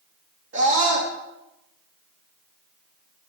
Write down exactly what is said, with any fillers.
(no speech)